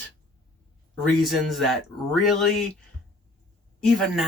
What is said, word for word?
reasons that really, even now,